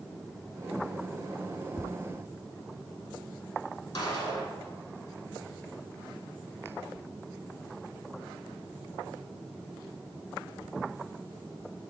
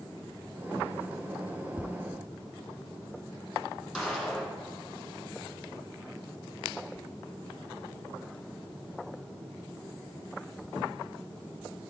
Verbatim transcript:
(no speech)